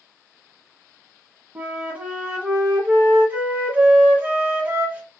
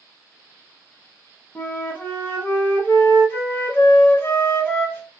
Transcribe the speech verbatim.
(no speech)